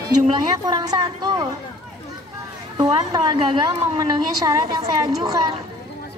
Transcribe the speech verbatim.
Jumlahnya kurang satu. Tuan telah gagal memenuhi syarat yang saya ajukan.